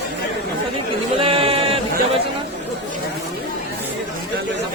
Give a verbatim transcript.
কিনিবলৈ দিগদাৰ পাইছে না।